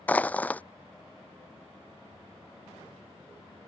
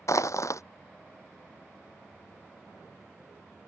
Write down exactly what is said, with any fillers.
(no speech)